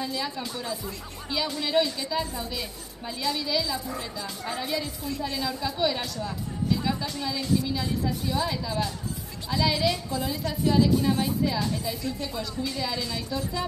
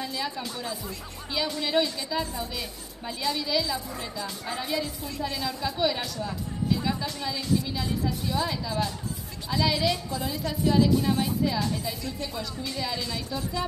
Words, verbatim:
kanporatuz. Ia egunero hilketak daude, baliabideen lapurreta, arabiar hizkuntzaren aurkako erasoa, elkartasunaren kriminalizazioa eta bar. Hala ere, kolonizazioarekin amaitzea eta itzultzeko eskubidearen aitortza